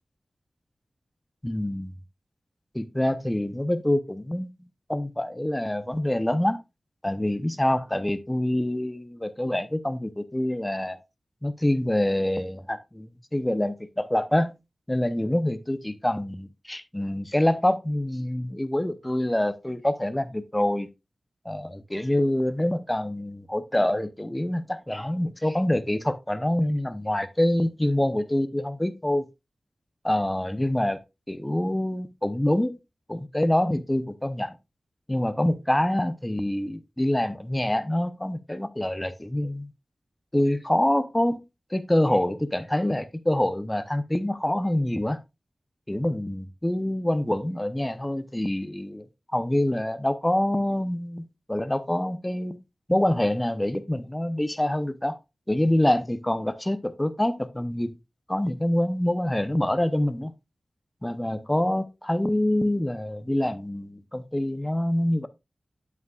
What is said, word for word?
Ừm, Thiệt ra thì đối với tôi cũng không phải là vấn đề lớn lắm, tại vì biết sao không? Tại vì tôi về cơ bản cái công việc của tôi là nó thiên về hoặc thiên về làm việc độc lập á, nên là nhiều lúc thì tôi chỉ cần ừm, cái laptop ừm, yêu quý của tôi là tôi có thể làm được rồi. Ờ, Kiểu như nếu mà cần hỗ trợ thì chủ yếu là chắc là một số vấn đề kỹ thuật mà nó nằm ngoài cái chuyên môn của tôi tôi không biết thôi. Ờ, nhưng mà kiểu cũng đúng, cũng cái đó thì tôi cũng công nhận, nhưng mà có một cái á, thì đi làm ở nhà á, nó có một cái bất lợi là kiểu như tôi khó có cái cơ hội, tôi cảm thấy là cái cơ hội mà thăng tiến nó khó hơn nhiều á. Kiểu mình cứ quanh quẩn ở nhà thôi thì hầu như là đâu có, gọi là đâu có cái mối quan hệ nào để giúp mình nó đi xa hơn được đâu. Kiểu như đi làm thì còn gặp sếp, gặp đối tác, gặp đồng nghiệp, có những cái mối, mối quan hệ nó mở ra cho mình đó. Bà bà có thấy là đi làm công ty nó nó như vậy?